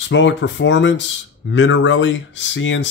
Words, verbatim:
Smolik Performance, Minarelli, C N C.